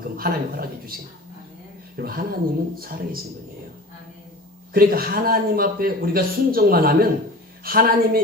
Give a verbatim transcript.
그럼 하나님 허락해 주신. 여러분 하나님은 살아계신 분이에요. 그러니까 하나님 앞에 우리가 순종만 하면 하나님의